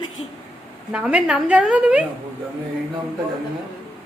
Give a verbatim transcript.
নামের নাম জানো না তুমি? আমি এই নামটা জানি না।